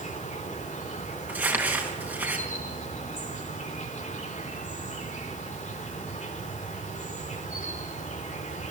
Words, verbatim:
(no speech)